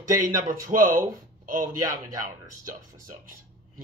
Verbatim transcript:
day number twelve of the Alvin calendar stuff and such.